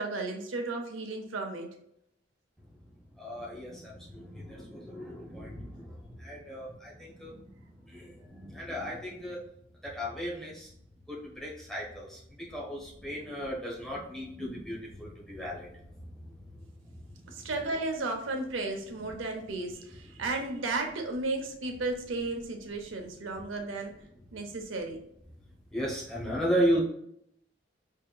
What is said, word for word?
struggle instead of healing from it. Uh, yes, absolutely. That was a good point, and uh, I think, uh, and uh, I think uh, that awareness could break cycles because pain uh, does not need to be beautiful to be valid. Struggle is often praised more than peace, and that makes people stay in situations longer than necessary. Yes, and another use